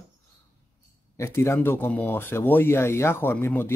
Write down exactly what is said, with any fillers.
estirando como cebolla y ajo al mismo tiempo.